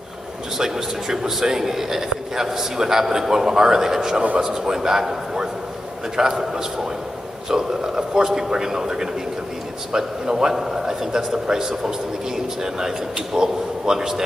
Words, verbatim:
Just like Mister Troop was saying, I think you have to see what happened at Guadalajara. They had shuttle buses going back and forth, and the traffic was flowing. So, uh, of course, people are going to know they're going to be inconvenienced. But you know what? I think that's the price of hosting the games, and I think people will understand.